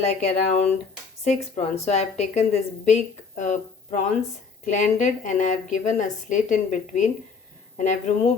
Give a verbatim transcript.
like around six prawns. So I have taken this big uh, prawns, cleaned it, and I have given a slit in between, and I have removed